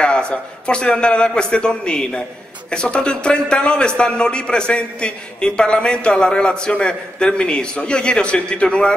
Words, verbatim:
casa, forse di andare da queste donnine, e soltanto in trentanove stanno lì presenti in Parlamento alla relazione del Ministro. Io ieri ho sentito in una